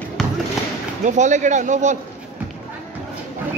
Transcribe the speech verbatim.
no fall है केड़ा no fall